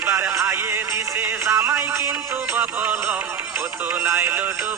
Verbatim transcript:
আয়ে দিছে জামাই কিন্তু বকল কত নাইলো